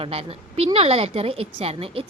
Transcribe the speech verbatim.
ഉണ്ടായിരുന്നു. പിന്നുള്ള letter H ആയിരുന്നു. എച്ച്